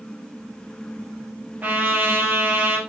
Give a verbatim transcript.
(no speech)